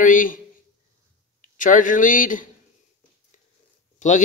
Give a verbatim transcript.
Charger lead.